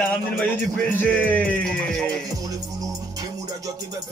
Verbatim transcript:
ramené le maillot du P S G.